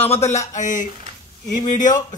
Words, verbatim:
രണ്ടാമത്തെ ഈ വീഡിയോ